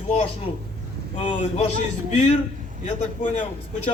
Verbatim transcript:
Вашу, ваш збір, я так зрозумів, спочатку